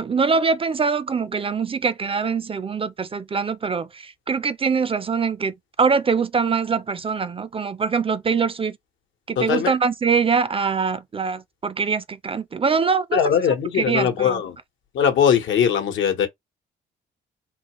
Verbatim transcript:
No lo había pensado como que la música quedaba en segundo o tercer plano, pero creo que tienes razón en que ahora te gusta más la persona, ¿no? Como por ejemplo Taylor Swift, que te gusta Totalmente. más ella a las porquerías que cante. Bueno, no, Yo no la sé verdad si que la son música no porquerías, la pero puedo no la puedo digerir, la música de Taylor.